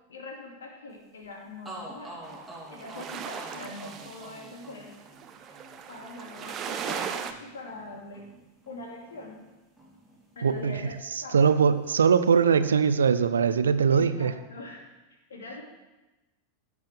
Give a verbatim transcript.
y resulta que ella no. Oh, oh, oh, oh, oh, una lección. Solo por, solo por una lección hizo eso, para decirle te lo dije.